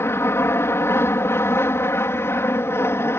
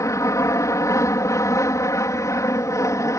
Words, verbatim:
(no speech)